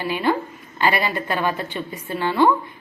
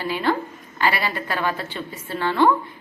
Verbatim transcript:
నేను అరగంట తర్వాత చూపిస్తున్నాను.